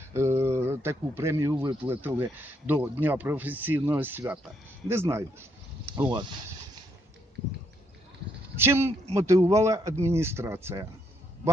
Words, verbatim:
е, таку премію виплатили до Дня професійного свята. Не знаю. От. Чим мотивувала адміністрація?